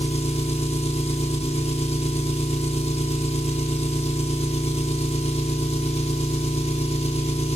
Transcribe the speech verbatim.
(no speech)